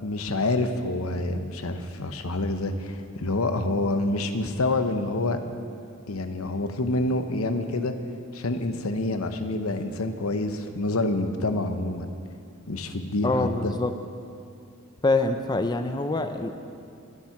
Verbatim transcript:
مش عارف هو مش عارف اشرح لك ازاي. اللي هو هو مش مستوعب ان هو يعني هو مطلوب منه يعمل كده عشان انسانيا، عشان يبقى انسان كويس في نظر المجتمع عموما، مش في الدين اه حتى. بالظبط. فاهم، فيعني هو